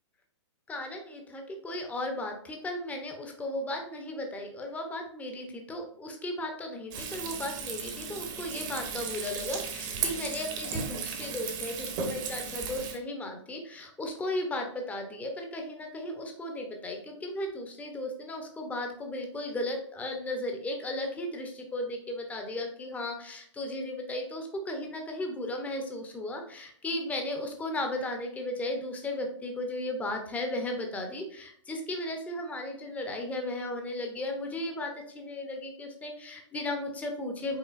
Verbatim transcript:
कारण ये था कि कोई और बात थी, पर मैंने उसको वो बात नहीं बताई और वो बात मेरी थी, तो उसकी बात तो नहीं थी, पर वो बात मेरी थी, तो उसको ये बात का बुरा लगा कि मैंने अपनी जो दूसरी दोस्त है, जिसको मैं इतना अच्छा दोस्त नहीं मानती, उसको ये बात बता दी है, पर कहीं न कहीं उसको नहीं बताई, क्योंकि वह दूसरी दोस्त ने ना उसको बात को बिल्कुल गलत अ, नज़र एक अलग ही दृष्टिकोण देके बता दिया कि हाँ, तुझे नहीं बताई, तो उसको कहीं न कहीं बुरा महसूस हुआ कि मैंने उसको ना बताने के बजाय दूसरे व्यक्ति को जो ये बात है वह बता दी, जिसकी वज़ह से हमारी जो लड़ाई है वह होने लगी है। मुझे ये बात अच्छी नहीं लगी कि उसने बिना मुझसे पूछे